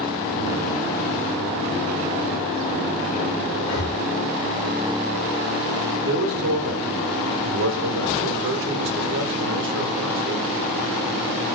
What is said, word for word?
was told that he wasn't allowed to approach him.